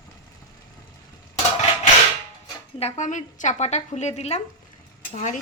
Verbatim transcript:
দেখো আমি চাপাটা খুলে দিলাম, ভারী